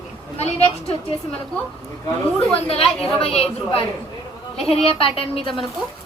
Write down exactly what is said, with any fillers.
మళ్ళీ నెక్స్ట్ వచ్చేసి మనకు మూడు వందల ఇరవై ఐదు రూపాయలు లెహరియా ప్యాటర్న్ మీద మనకు